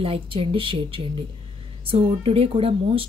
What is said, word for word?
Like చేయండి, share చేయండి. So today కూడా మోస్ట్